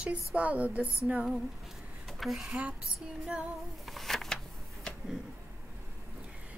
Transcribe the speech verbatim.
She swallowed the snow. Perhaps you know. Hmm.